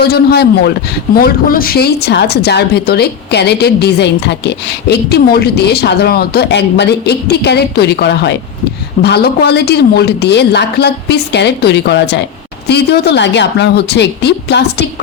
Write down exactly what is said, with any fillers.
প্রয়োজন হয় mould. Mould হলো সেই ছাঁচ যার ভেতরে ক্যারেটের ডিজাইন থাকে। একটি মোল্ড দিয়ে সাধারণত একবারে একটি ক্যারেট তৈরি করা হয়। ভালো কোয়ালিটির মোল্ড দিয়ে লাখ লাখ পিস ক্যারেট তৈরি করা যায়। তৃতীয়ত লাগে আপনার হচ্ছে একটি প্লাস্টিক